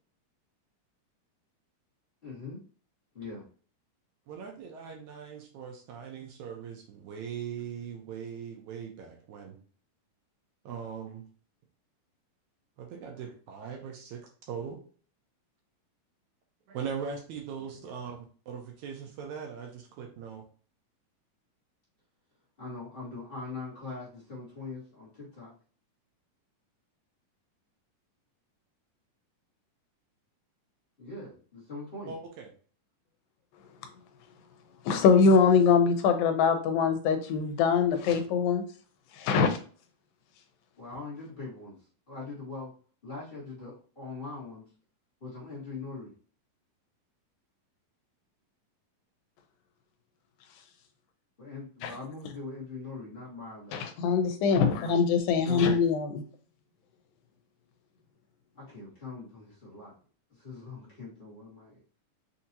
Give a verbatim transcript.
Yeah. When I did I nines for signing service way, way, way back when, um, I think I did five or six total. Whenever I see those um, notifications for that, I just click no. I know I'm doing I nine class December twentieth on TikTok. Yeah, December twentieth. Oh, okay. So you only gonna be talking about the ones that you've done, the paper ones? Well, I only did the paper ones. I did the well last year. I did the online ones. Was on N three Notary. But I moved to with N three Notary, not my. I understand, but I'm just saying how many of them. I can't count them. It's a lot. This is I can't tell what my.